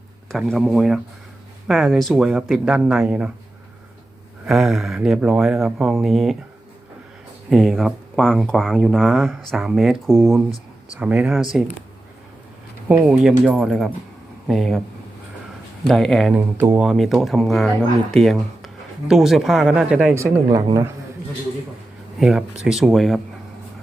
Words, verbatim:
กันขโมยนะแม่สวยๆครับติดด้านในนะอ่าเรียบร้อยแล้วครับห้องนี้นี่ครับกว้างขวางอยู่นะสามเมตรคูณสามเมตรห้าสิบโอ้เยี่ยมยอดเลยครับนี่ครับได้แอร์หนึ่งตัวมีโต๊ะทำงานแล้วมีเตียงตู้เสื้อผ้าก็น่าจะได้สักหนึ่งหลังนะนี่ครับสวยๆครับ